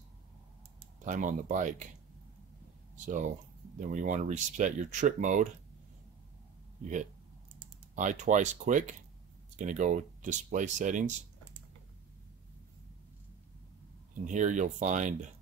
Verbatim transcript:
time on the bike. So then when you want to reset your trip mode, you hit I twice quick. It's going to go display settings. And here you'll find